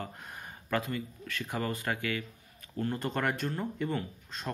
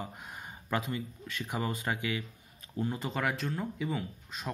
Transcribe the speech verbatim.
প্রাথমিক শিক্ষা ব্যবস্থাকে উন্নত করার জন্য এবং